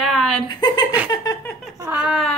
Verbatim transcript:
Dad. Hi.